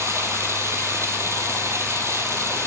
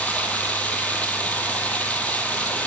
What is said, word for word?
(no speech)